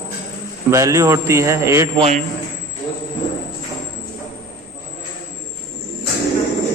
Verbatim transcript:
value होती है eight point